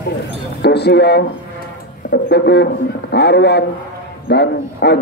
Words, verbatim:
Tosio, Teguh, Arwan, dan Agi.